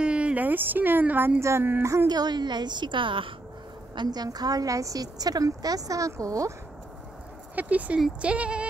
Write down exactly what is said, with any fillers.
날씨는 완전 한겨울 날씨가 완전 가을 날씨처럼 따스하고 햇빛은 쨍